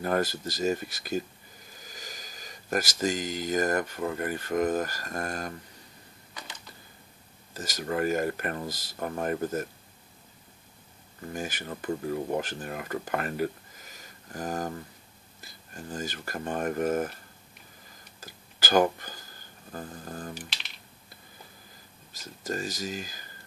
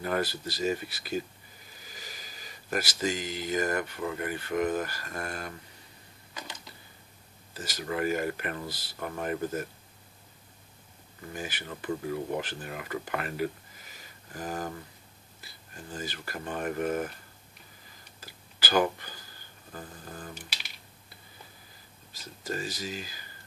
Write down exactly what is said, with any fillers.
Notice with this Airfix kit, that's the, uh, before I go any further, um, that's the radiator panels I made with that mesh, and I put a bit of wash in there after I painted it, um, and these will come over the top. Um, it's a daisy.